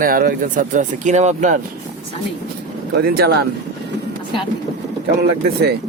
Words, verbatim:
আরো একজন ছাত্র আছে, কি নাম আপনার? সানি। কয়দিন চালান? কেমন লাগতেছে?